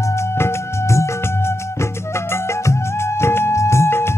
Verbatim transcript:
(no speech)